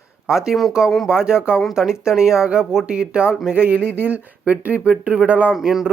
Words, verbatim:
அதிமுகவும் பாஜகவும் தனித்தனியாக போட்டியிட்டால் மிக எளிதில் வெற்றி பெற்று விடலாம் என்றும்